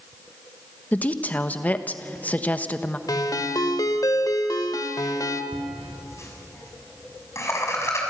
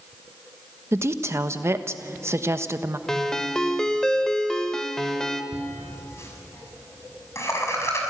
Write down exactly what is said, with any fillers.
The details of it suggested the ma-